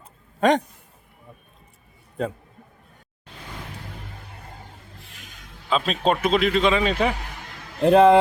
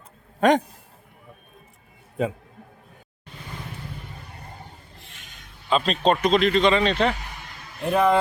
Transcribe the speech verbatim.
Hah? যান আপনি কতটুকু ডিউটি করেন এটা? এরা